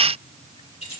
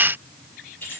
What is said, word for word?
(no speech)